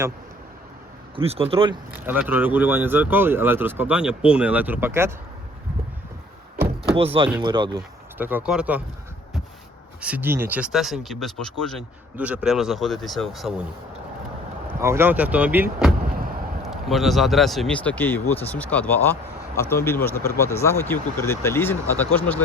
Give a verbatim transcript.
Круїз-контроль, електрорегулювання дзеркал, електроскладання, повний електропакет. По задньому ряду ось така карта. Сидіння чистесенькі, без пошкоджень, дуже приємно знаходитися в салоні. А оглянути автомобіль можна за адресою місто Київ, вулиця Сумська, два А. Автомобіль можна придбати за готівку, кредит та лізинг, а також можливо